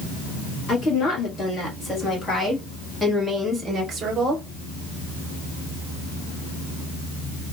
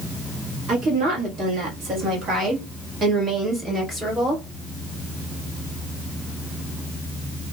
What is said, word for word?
I could not have done that, says my pride, and remains inexorable.